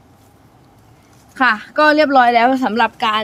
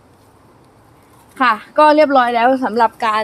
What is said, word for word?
ค่ะก็เรียบร้อยแล้วสำหรับการ